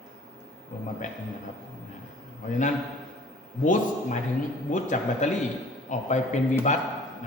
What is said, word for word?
ลงมาแปดนี่นะครับเพราะฉะนั้นบูสต์หมายถึงบูสต์จากแบตเตอรี่ออกไปเป็น V บัส